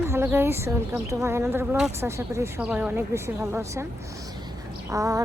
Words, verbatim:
Hello guys, welcome to my another blogs. আশা করি সবাই অনেক বেশি ভালো আছেন। আর